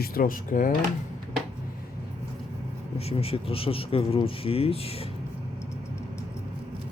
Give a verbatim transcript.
Troszkę. Musimy się troszeczkę wrócić.